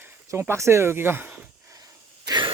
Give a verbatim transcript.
조금 빡세요 여기가.